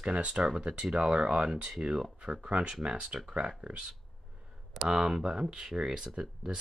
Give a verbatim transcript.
gonna start with the two dollar odd and two for Crunchmaster crackers. Um, but I'm curious if it, this